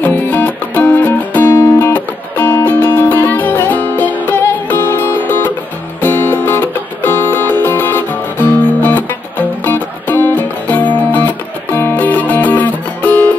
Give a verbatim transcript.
(no speech)